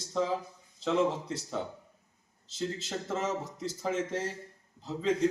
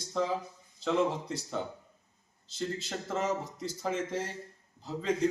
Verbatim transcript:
स्थळ चलो भक्तिस्थळ. श्री क्षेत्र भक्तिस्थळ येथे भव्य